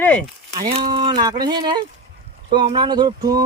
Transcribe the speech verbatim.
અહીંયા લાકડું છે ને તો હમણાં થોડું